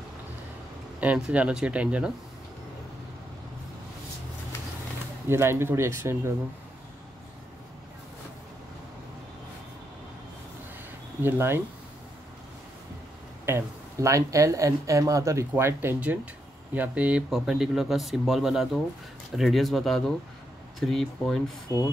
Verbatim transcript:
M से जाना चाहिए टेंजेंट। ये लाइन भी थोड़ी एक्सटेंड कर दूँ, ये line M, line L and M R the required tangent. यहाँ पे परपेंडिकुलर का सिंबल बना दो, रेडियस बता दो थ्री पॉइंट फोर